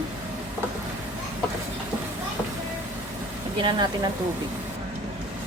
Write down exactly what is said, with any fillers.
Lagyan na natin ng tubig.